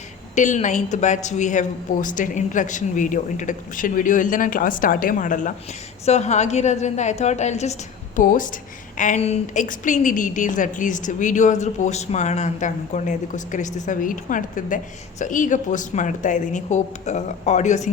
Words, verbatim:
Till ninth batch we have posted introduction video introduction video ಇಲ್ಲದೆ ನಾನು class ಸ್ಟಾರ್ಟೇ ಮಾಡಲ್ಲ. So ಹಾಗಿರೋದ್ರಿಂದ I thought I will just post and explain the details at least video ಆದರೂ post ಮಾಡೋಣ ಅಂತ ಅಂದ್ಕೊಂಡೆ. ಅದಕ್ಕೋಸ್ಕರ ಇಷ್ಟು ದಿವಸ ವೆಯ್ಟ್ ಮಾಡ್ತಿದ್ದೆ. ಸೊ ಈಗ ಪೋಸ್ಟ್ ಮಾಡ್ತಾ ಇದ್ದೀನಿ. Hope audio